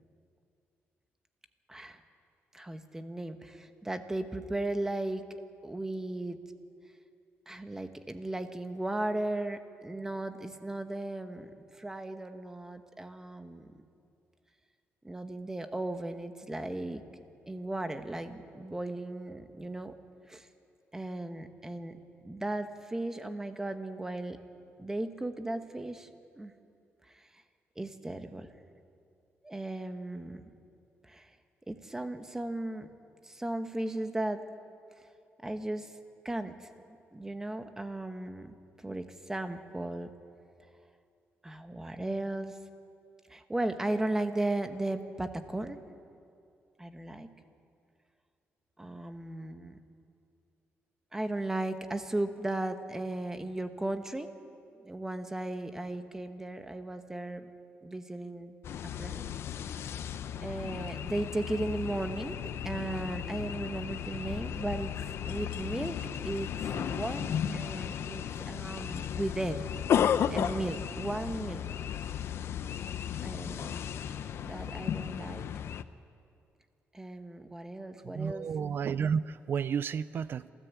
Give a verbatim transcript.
how is the name, that they prepare like with like like in water, not it's not um, fried or not um, not in the oven, it's like in water, like boiling, you know. And and that fish, oh my god, meanwhile they cook that fish, mm, it's terrible. um it's some some some fishes that I just can't, you know. Um for example, uh, what else? Well, I don't like the the patacon. I don't like. Um, I don't like a soup that uh, in your country. Once I I came there, I was there visiting a friend. Uh, they take it in the morning, and I don't remember the name, but it's with milk. It's warm, and it's um, with egg and milk, warm milk. I don't know. That I don't like. Um, what else? What else? No, I don't know. When you say pata